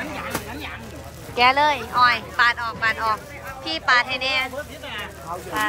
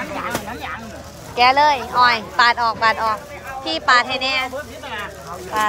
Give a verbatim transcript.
แกเลยอ้อยปาดออกปาดออกพี่ปาดให้แน่ปา